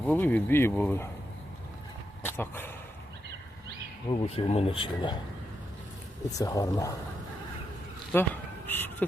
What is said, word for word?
Були відбії, були. А так вибухів ми не чули. І це гарно. Так, що це